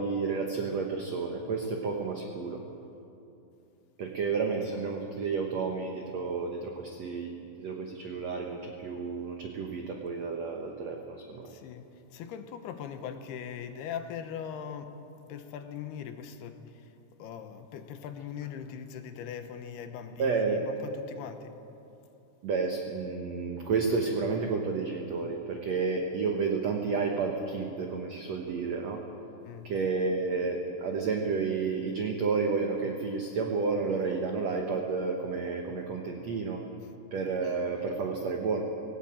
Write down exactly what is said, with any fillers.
di relazione con le persone, questo è poco ma sicuro, perché veramente sembriamo tutti degli automi dietro, dietro, questi, dietro questi cellulari, non c'è più, non c'è più vita fuori dal, dal telefono, secondo me. Sì. Secondo tu proponi qualche idea per, per far diminuire questo, uh, per, per far diminuire l'utilizzo dei telefoni ai bambini, beh, un po' a tutti quanti? Beh, questo è sicuramente colpa dei genitori, perché io vedo tanti iPad kid, come si suol dire, no? Mm. Che ad esempio i, i genitori vogliono che il figlio stia buono, allora gli danno l'iPad come, come contentino per, per farlo stare buono.